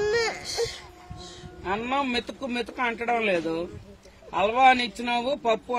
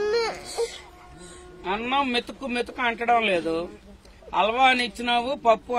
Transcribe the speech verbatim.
అన్నం మెతుకు మెతుకు అంటడం లేదు. హల్వా అని ఇచ్చినావు, పప్పు